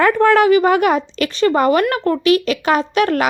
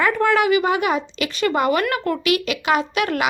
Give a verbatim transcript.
मराठवाडा विभागात एकशे बावन्न कोटी एकाहत्तर लाख